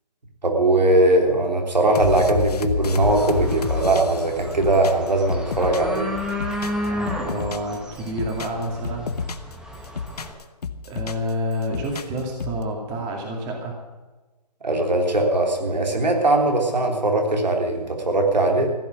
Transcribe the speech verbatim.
طب وانا بصراحة اللي عجبني فيه ديدبول ان هو كوميدي، فلا اذا كان كده لازم اتفرج عليه. كبيرة بقى مثلا. آه شفت يا اسطى بتاع أشغال شقة؟ اشغال شقة سم- سمعت عنه بس انا متفرجتش عليه، انت اتفرجت عليه؟